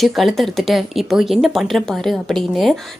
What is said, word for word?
கழுத்தறுத்துட்ட, இப்போ என்ன பண்ணுற பாரு அப்படின்னு